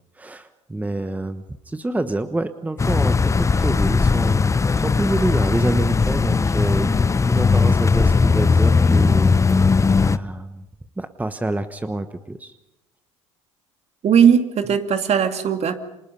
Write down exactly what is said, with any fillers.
Mais euh, c'est dur à dire. Ouais, dans le fond, on peut plutôt oui. Ils sont, ils sont plus brillants, les Américains, donc euh, ils ont tendance à dire cette nouvelle-là, puis euh, ben, passer à l'action un peu plus. Oui, peut-être passer à l'action. Ben,